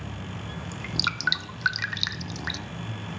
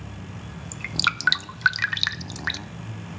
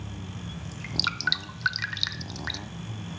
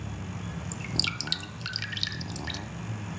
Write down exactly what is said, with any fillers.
(no speech)